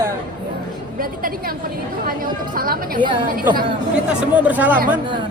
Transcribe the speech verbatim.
Berarti tadi nyamperin itu hanya untuk salaman ya? Iya, untuk kita semua bersalaman.